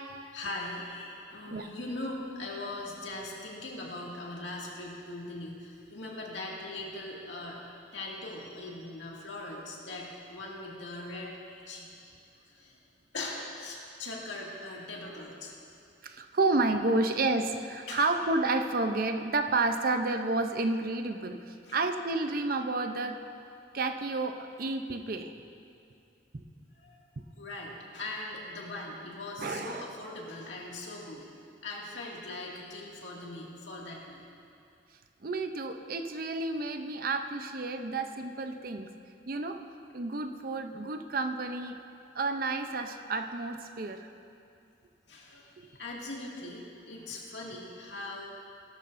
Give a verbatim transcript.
Hi, uh, you know, I was just thinking about our last trip to Italy. Remember that little uh, tanto in uh, Florence, that one with the red ch- checkered uh, tablecloths? Oh my gosh, yes. How could I forget? The pasta there was incredible. I still dream about the cacio e pepe. Right, and the wine, it was so affordable and so good. I felt like a king for the meal, for that meal. Me too. It's really made me appreciate the simple things. You know, good food, good company, a nice as- atmosphere. Absolutely, it's funny how